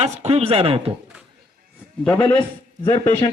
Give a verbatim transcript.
खूप जाणवतो. Double S जर पेशंट